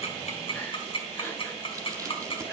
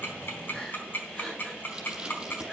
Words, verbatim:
(no speech)